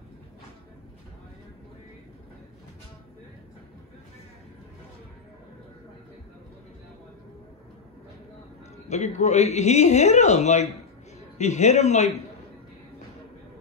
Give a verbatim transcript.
Look at Gro- he hit him like he hit him like